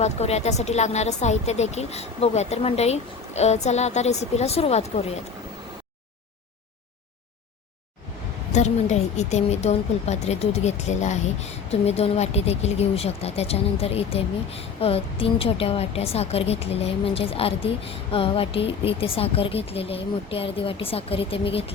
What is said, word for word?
सुरुवात करूया. त्यासाठी लागणारं साहित्य देखील बघूया. तर मंडळी चला आता रेसिपीला सुरुवात करूयात. तर मंडळी इथे मी दोन फुलपात्रे दूध घेतलेलं आहे. तुम्ही दोन वाटी देखील घेऊ शकता. त्याच्यानंतर इथे मी तीन छोट्या वाट्या साखर घेतलेली आहे, म्हणजेच अर्धी वाटी इथे साखर घेतलेली आहे. मोठी अर्धी वाटी साखर इथे मी घेतली.